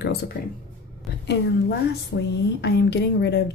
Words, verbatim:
Girl Supreme. And lastly, I am getting rid of